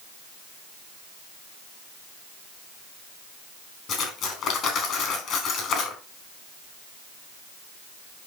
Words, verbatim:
(no speech)